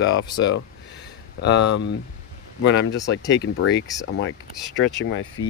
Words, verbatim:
off. So um, when I'm just like taking breaks, I'm like stretching my feet.